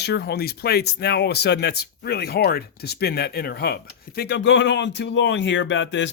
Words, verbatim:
on these plates, now all of a sudden that's really hard to spin that inner hub. I think I'm going on too long here about this,